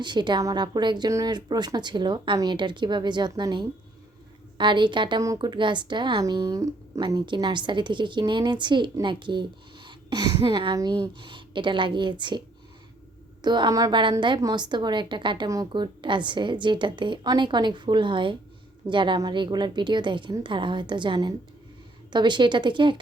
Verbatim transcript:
সেটা আমার আপুর একজনের প্রশ্ন ছিল, আমি এটার কিভাবে যত্ন নেই। আর এই কাটা মুকুট গাছটা আমি মানে কি নার্সারি থেকে কিনে এনেছি নাকি আমি এটা লাগিয়েছি। তো আমার বারান্দায় মস্ত বড় একটা কাটা মুকুট আছে, যেটাতে অনেক অনেক ফুল হয়। যারা আমার রেগুলার ভিডিও দেখেন তারা হয়তো জানেন। তবে সেটা থেকে একটা